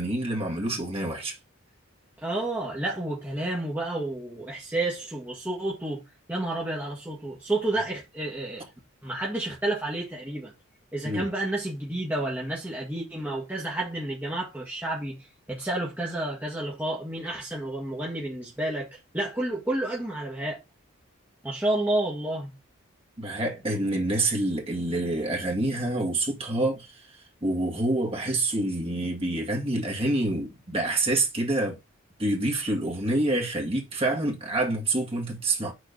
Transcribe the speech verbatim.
اللي ما عملوش اغنيه وحشه. اه لا، وكلامه بقى واحساسه وصوته، يا نهار ابيض على صوته. صوته ده اخت... اه اه ما حدش اختلف عليه تقريبا، اذا كان بقى الناس الجديده ولا الناس القديمه، وكذا حد من الجماعه بتوع الشعبي اتسالوا في كذا كذا لقاء مين احسن مغني بالنسبه لك، لا كله كله اجمع على بهاء، ما شاء الله والله. بهاء من الناس اللي, اللي اغانيها وصوتها، وهو بحسه إن بيغني الاغاني باحساس كده، بيضيف للاغنيه يخليك فعلا قاعد مبسوط وانت بتسمع.